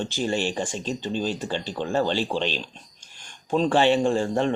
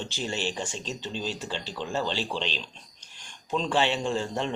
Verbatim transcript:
நொச்சி இலையை கசக்கி துணி வைத்து கட்டிக்கொள்ள வலி குறையும். புண்காயங்கள் இருந்தால்